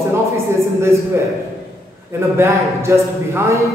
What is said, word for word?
An office is in the square. In a bank, just behind